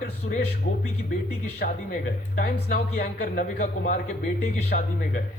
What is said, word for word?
सुरेश गोपी की बेटी की शादी में गए। टाइम्स नाउ की एंकर नविका कुमार के बेटे की शादी में गए।